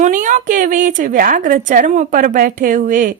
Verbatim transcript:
मुनियों के बीच व्याघ्र चर्म पर बैठे हुए